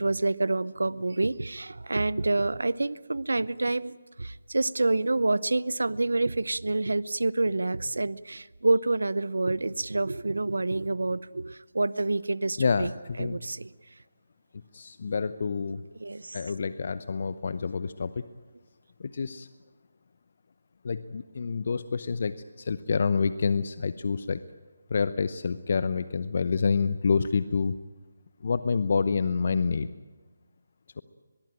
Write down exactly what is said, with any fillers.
It was like a rom-com movie. And uh, I think from time to time, just uh, you know watching something very fictional helps you to relax and go to another world instead of you know worrying about what the weekend is to bring, Yeah, I I would think say. it's better to. I would Yes. like to add some more points about this topic, which is like in those questions like self-care on weekends. I choose like prioritize self-care on weekends by listening closely to what my body and mind need. So